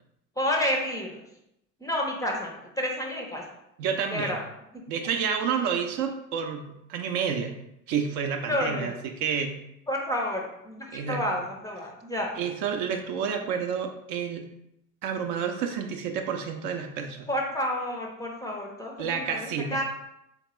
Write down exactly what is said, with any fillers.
Puedo leer libros. No, mi casa, tres años en casa. Yo también. De, de hecho, ya uno lo hizo por año y medio, que fue la pandemia, no, así que... Por favor, un poquito más, un poquito más, ya. Eso le estuvo de acuerdo el abrumador sesenta y siete por ciento de las personas. Por favor, por favor. Todo la casita.